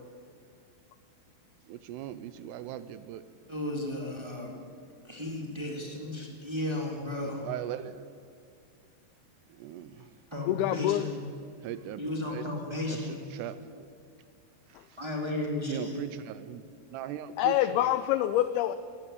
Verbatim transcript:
What you want? B T Y W A P get booked. It was uh, he did some yeah, bro. I let it. Who got booked? Hate that. He was on probation. Trap. Violated. He on free trap. Nah, he on. Hey, bro, I'm finna whip your.